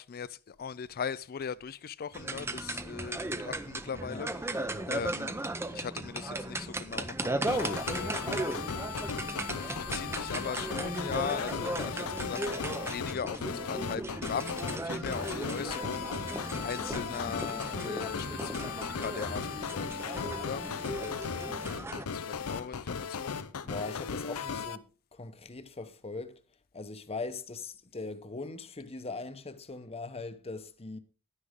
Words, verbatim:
mir jetzt en Detail, es wurde ja durchgestochen, ja, das äh, ah, mittlerweile. Ähm, ich hatte mir das jetzt nicht so genau. Aber schon, ja, also er hat jetzt gesagt, weniger auf das Parteiprogramm, vielmehr auf die Äußerung einzelner äh, Spitzenpolitiker der AfD. Hast du da genauere Informationen? Ja, ich habe das auch nicht so konkret verfolgt. Also ich weiß, dass der Grund für diese Einschätzung war halt, dass die